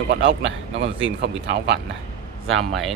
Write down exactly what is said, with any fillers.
Con ốc này nó còn zin không bị tháo vặn này, ra máy